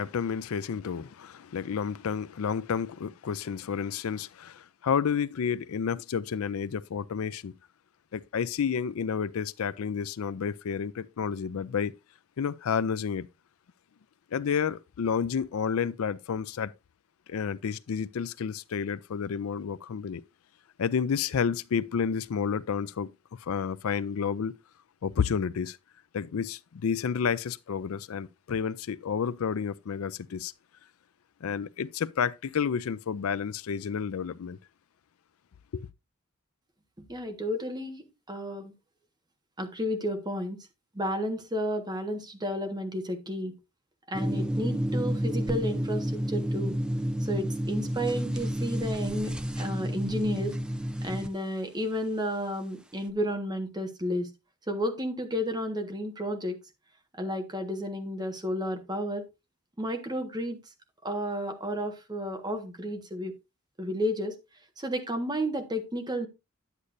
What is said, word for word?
Chapter means facing through, like long term long term questions. For instance, how do we create enough jobs in an age of automation? Like I see young innovators tackling this not by fearing technology, but by you know harnessing it. Yeah, they are launching online platforms that uh, teach digital skills tailored for the remote work company. I think this helps people in the smaller towns for uh, find global opportunities, like which decentralizes progress and prevents the overcrowding of mega cities. And it's a practical vision for balanced regional development. Yeah, I totally uh, agree with your points. Balance, uh, balanced development is a key, and it need to physical infrastructure too. So it's inspiring to see the young, uh, engineers and uh, even the um, environmentalists list. So working together on the green projects, uh, like uh, designing the solar power, microgrids, uh, or of uh, off grids villages. So they combine the technical